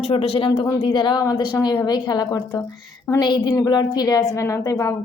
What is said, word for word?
ছোটো ছিলাম তখন দিদারাও আমাদের সঙ্গে এভাবেই খেলা করতো। মানে এই দিনগুলো আর ফিরে আসবে না, তাই বাবু